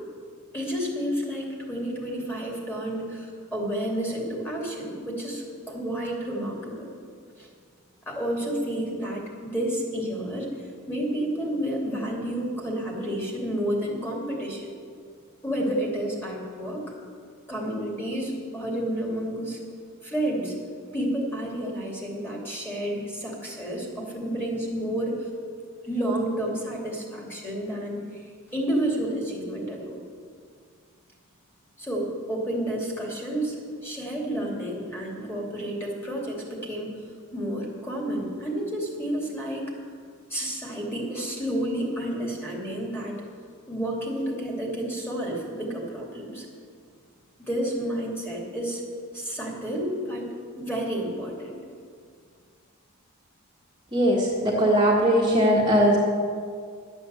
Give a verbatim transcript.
It just feels like twenty twenty-five turned awareness into action, which is quite remarkable. I also feel that this year made people will value collaboration more than competition, whether it is at work, communities, or even amongst friends. People are realizing that shared success often brings more long term satisfaction than individual achievement alone. So, open discussions, shared learning, and cooperative projects became more common, and it just feels like society is slowly understanding that working together can solve bigger problems. This mindset is subtle but very important. Yes, the collaboration is